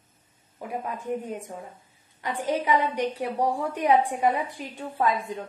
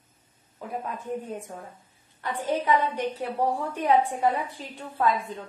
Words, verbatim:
ওটা পাঠিয়ে দিয়েছে ওরা। আচ্ছা এই কালার देखिए बहुत ही अच्छे colour three to five zero